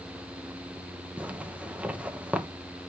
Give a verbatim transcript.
(no speech)